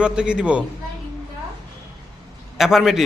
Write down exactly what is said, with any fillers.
করতে কি দিব? অ্যাফার্মেটিভ।